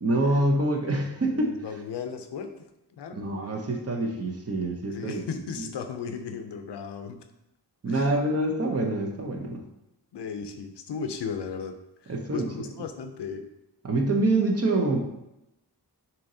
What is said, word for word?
No, como que... La orilla de la suerte, claro. No, sí está difícil, sí está difícil. Está muy underground. Nada, pero está bueno, está bueno, ¿no? Eh, sí, estuvo chido, la verdad. Eso Pues me es gustó chido. bastante. A mí también, de hecho,